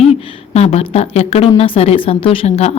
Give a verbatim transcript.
నా భర్త ఎక్కడున్నా సరే సంతోషంగా